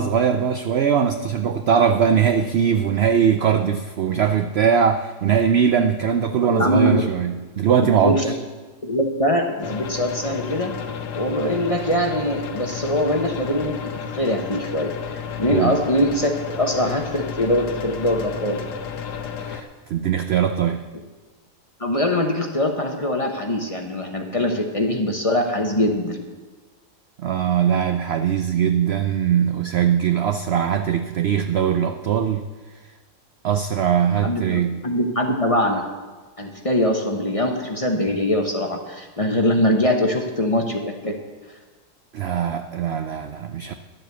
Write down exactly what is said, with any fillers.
صغير بقى شويه، وانا ستاشر بقى كنت اعرف بقى نهائي كيف ونهائي كارديف ومش عارف إيه بتاع ونهائي ميلان، الكلام ده كله وانا صغير شويه، دلوقتي ما اعرفش. بقى اسالك سؤال سهل كده، وبما انك يعني بس هو بما انك ما بين ممكن تتخيل فيه شويه، مين أص... مين سجل اسرع هاتريك في دوري في دوري الابطال؟ تديني اختيارات طيب. طب قبل ما اديك اختيارات، على فكره هو لاعب حديث، يعني احنا بنتكلم في التاريخ بس هو لاعب حديث جدا. اه لاعب حديث جدا وسجل اسرع هاتريك في تاريخ دوري الابطال. اسرع حد هاتريك. حد حد تبعنا، انا في اصلا بالاجابه، ما كنتش مصدق الاجابه بصراحه، غير لما رجعت وشفت الماتش وتاكدت. لا لا لا لا مش